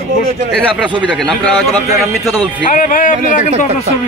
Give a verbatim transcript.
এই যে আপনার ছবি দেখেন, আপনারা হয়তো ভাবছেন আমি মিথ্যা বলছি। আরে ভাই আপনি রাখেন তো আপনার ছবি।